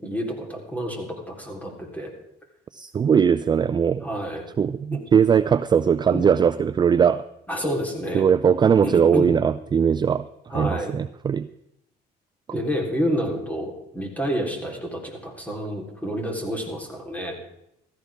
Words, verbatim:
家とかたマンションとかたくさん建ってて、すごいですよね。もう、はい。そう、経済格差をそういう感じはしますけど、フロリダ。あ、そうですね。でもやっぱお金持ちが多いなっていうイメージはありますね、やっぱり。でね、冬になると、リタイアした人たちがたくさんフロリダで過ごしてますからね。